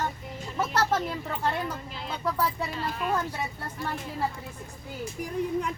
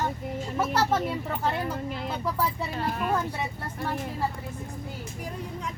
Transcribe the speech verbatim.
Magpapamiyembro ka rin, magpapad ka rin ng two hundred plus monthly na three sixty. Pero yun nga